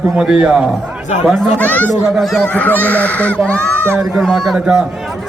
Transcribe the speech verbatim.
मध्ये या पन्नास किलो गटाच्या फुटबॉल तयार करून आखाड्याच्या